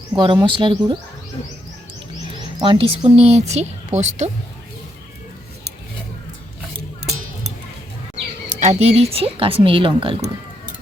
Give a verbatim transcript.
গরম মশলার গুঁড়ো, ওয়ান টিস্পুন নিয়েছি পোস্ত, আর দিয়ে দিচ্ছি কাশ্মীরি লঙ্কার গুঁড়ো।